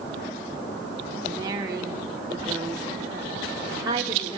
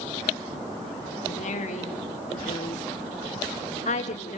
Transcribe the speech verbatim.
Mary, I didn't